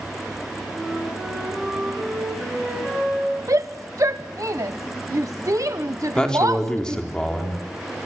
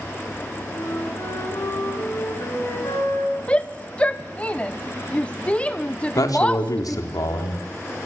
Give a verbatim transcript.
Mister Enos, you seem to be lost. That should be symbolic.